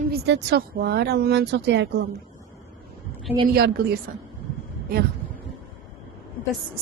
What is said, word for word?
Bizdə çox var, amma mən çox da yargılamıram. Yəni yargılıyırsan? Yox. Bəs